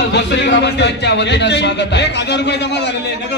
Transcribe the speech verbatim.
मुस्लिम ग्रामस्थांच्या वतीने स्वागत आहे. एक हजार रुपये जमा झालेले.